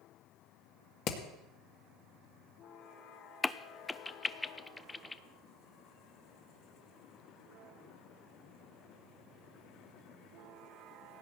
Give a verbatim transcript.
(no speech)